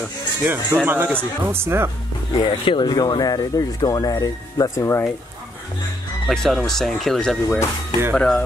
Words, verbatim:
Yeah, build and, my uh, legacy. Oh snap. Yeah, killers going at it. They're just going at it left and right. Like Sheldon was saying, killers everywhere. Yeah. But uh